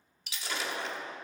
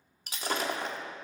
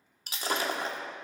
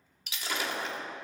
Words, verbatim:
(no speech)